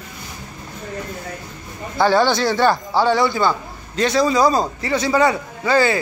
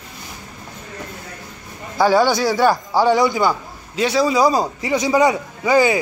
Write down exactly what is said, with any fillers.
Dale, ahora sí, entra. Ahora la última. diez segundos, vamos. Tiro sin parar. nueve.